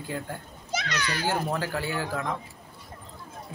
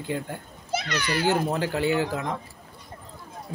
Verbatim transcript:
കേട്ടെ ചെറിയൊരു മോൻ്റെ കളിയൊക്കെ കാണാം.